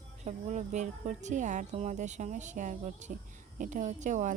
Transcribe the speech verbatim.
সবগুলো বের করছি আর তোমাদের সঙ্গে শেয়ার করছি। এটা হচ্ছে ওয়াল